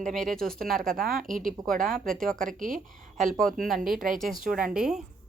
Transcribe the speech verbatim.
అంటే మీరే చూస్తున్నారు కదా, ఈ టిప్ కూడా ప్రతి ఒక్కరికి హెల్ప్ అవుతుందండి. ట్రై చేసి చూడండి.